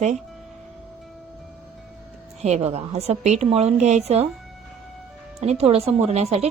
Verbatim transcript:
लागते. हे बघा असं पीठ मळून घ्यायचं आणि थोडंसं मुरण्यासाठी